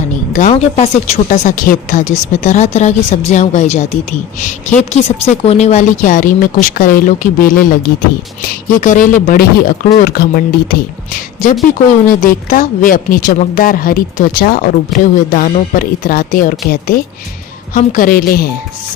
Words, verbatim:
गांव के पास एक छोटा सा खेत था जिसमें तरह तरह की सब्जियां उगाई जाती थी। खेत की सबसे कोने वाली क्यारी में कुछ करेलों की बेलें लगी थी। ये करेले बड़े ही अकड़ू और घमंडी थे। जब भी कोई उन्हें देखता वे अपनी चमकदार हरी त्वचा और उभरे हुए दानों पर इतराते और कहते, हम करेले हैं।